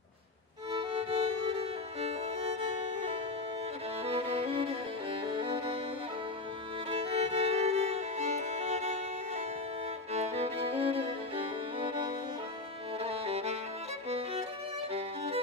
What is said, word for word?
(no speech)